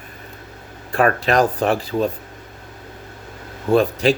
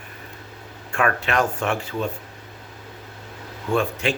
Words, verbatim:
cartel thugs who have who have taken